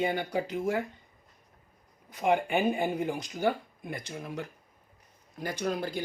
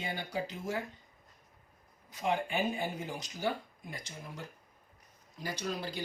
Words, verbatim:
N आपका true है for an N belongs to the natural number. Natural number के